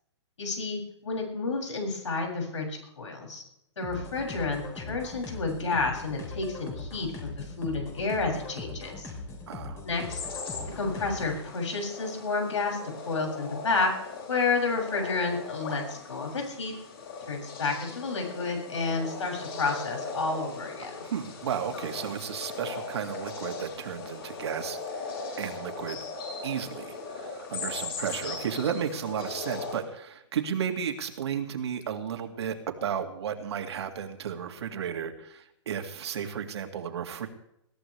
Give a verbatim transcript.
You see, when it moves inside the fridge coils, the refrigerant turns into a gas and it takes in heat from the food and air as it changes. Next, the compressor pushes this warm gas to coils in the back, where the refrigerant lets go of its heat, turns back into the liquid, and starts the process all over again. Hmm. Wow, okay, so it's a special kind of liquid that turns into gas and liquid easily under some pressure. Okay, so that makes a lot of sense, but could you maybe explain to me a little bit about what might happen to the refrigerator if, say, for example, the refrigerator